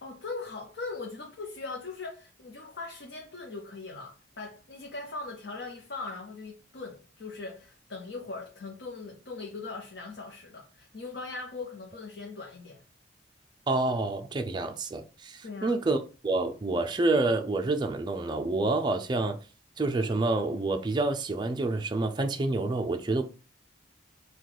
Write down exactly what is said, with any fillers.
哦，炖好炖，我觉得不需要，就是你就是花时间炖就可以了，把那些该放的调料一放，然后就一炖，就是等一会儿，可能炖炖个一个多小时、两个小时的。你用高压锅可能炖的时间短一点。哦，这个样子。对呀，那个我我是我是怎么弄呢？我好像就是什么，我比较喜欢就是什么番茄牛肉，我觉得